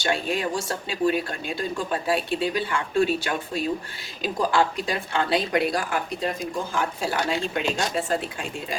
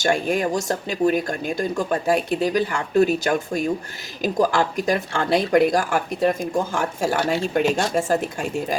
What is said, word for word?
चाहिए या वो सपने पूरे करने हैं, तो इनको पता है कि they will have to reach out for you. इनको आपकी तरफ आना ही पड़ेगा, आपकी तरफ इनको हाथ फैलाना ही पड़ेगा, वैसा दिखाई दे रहा है।